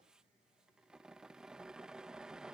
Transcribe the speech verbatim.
(no speech)